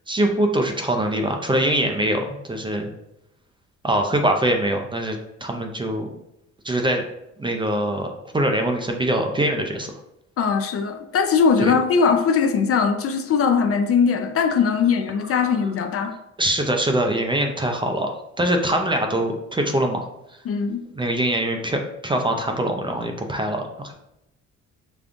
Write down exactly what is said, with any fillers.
几乎都是超能力吧，除了鹰眼没有，就是啊黑寡妇也没有，但是他们就就是在那个复仇者联盟里是比较边缘的角色。嗯，是的，但其实我觉得对，黑寡妇这个形象就是塑造的还蛮经典的，但可能演员的加成也比较大。是的，是的，演员也太好了，但是他们俩都退出了嘛。嗯。那个鹰眼因为票票房谈不拢，然后也不拍了。